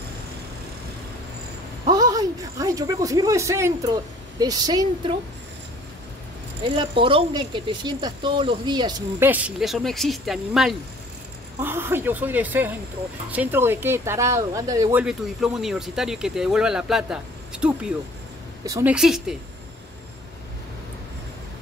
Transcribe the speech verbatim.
¡Ay! ¡Ay! Yo voy a conseguirlo de centro. De centro es la poronga en que te sientas todos los días, imbécil. Eso no existe, animal. ¡Ay! Yo soy de centro. ¿Centro de qué, tarado? Anda, devuelve tu diploma universitario y que te devuelvan la plata. Estúpido. Eso no existe.